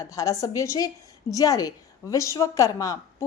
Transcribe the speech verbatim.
ધારાસભ્ય છે, જ્યારે વિશ્વકર્મા